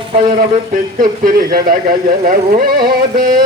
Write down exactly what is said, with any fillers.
பயணம் தெற்கு திரிகடக என ஓது